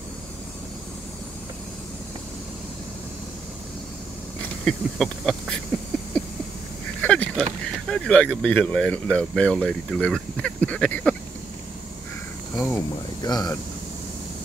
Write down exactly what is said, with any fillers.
Mailbox. How'd you like, how'd you like to be the, land, the mail lady delivering that mail? Oh my God.